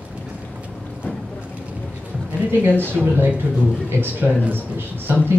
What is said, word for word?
Anything else you would like to do extra in this station? Something